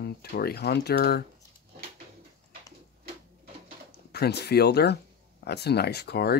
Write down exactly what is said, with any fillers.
Torrey Hunter. Prince Fielder. That's a nice card.